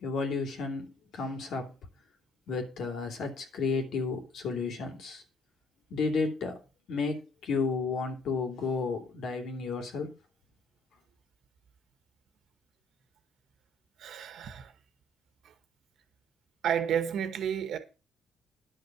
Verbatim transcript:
evolution comes up with uh, such creative solutions. Did it uh, make you want to go diving yourself? I definitely